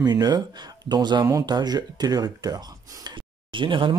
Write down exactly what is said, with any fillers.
mineur dans un montage téléréducteur. Généralement,